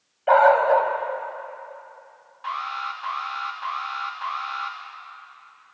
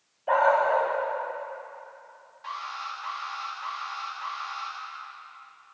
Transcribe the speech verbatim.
(no speech)